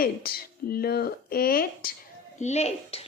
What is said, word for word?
Late, late, late.